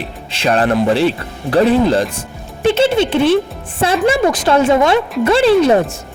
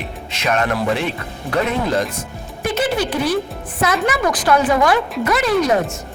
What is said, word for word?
शाळा नंबर एक गडहिंग्लज. तिकीट विक्री साधना बुक स्टॉल जवळ गडहिंग्लज.